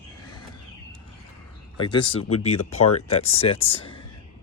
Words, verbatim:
Like this would be the part that sits